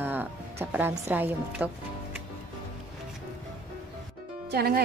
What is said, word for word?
ចាប់ផ្ដើមស្រាយយកមកទុកចាហ្នឹងហើយ